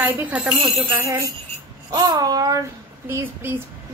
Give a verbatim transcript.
भी खत्म हो चुका है और प्लीज प्लीज